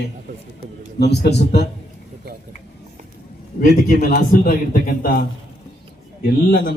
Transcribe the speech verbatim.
ನಮಸ್ಕರಿಸುತ್ತಾ ವೇದಿಕೆ ಮೇಲೆ ಆಸೀನರಾಗಿರ್ತಕ್ಕಂಥ ಎಲ್ಲ